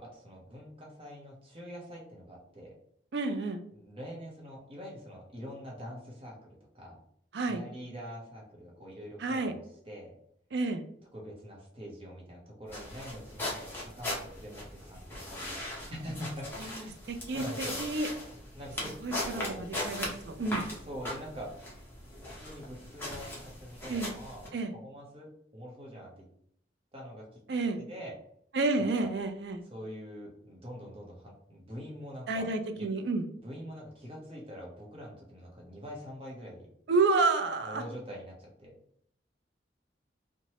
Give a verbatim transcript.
あとその文化祭の昼夜祭っていうのがあって、うんうん。例年そのいわゆるそのいろんなダンスサークルとかチアはい。リーダーサークルがこういろいろコラボはい。してええ。特別なステージをみたいなところに何をつけて関わってくれるって感じ素敵素敵。なんかすごいコラボができると。うん。そうでなんか普通のみたいなのは、ええ、パフォーマンスおもろそうじゃんって言ったのがきっかけで、ええええええ、そういうどんどんどんどんは部員もなんか大々的に、うん、部員もなんか気がついたら僕らの時のなんかにばいさんばいぐらいにうわ大状態になっちゃって